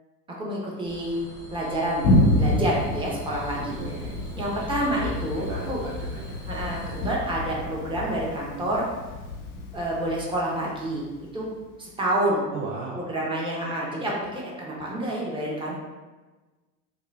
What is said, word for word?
Aku mengikuti pelajaran belajar gitu ya, sekolah lagi. Yang pertama itu aku uh, kebetulan ada program dari kantor uh, boleh sekolah lagi itu setahun. Oh, wow. Programnya. Uh, jadi aku pikir eh, kenapa enggak ya dibayarin kan